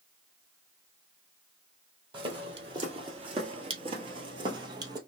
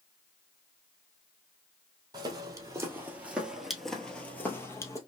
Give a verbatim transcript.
(no speech)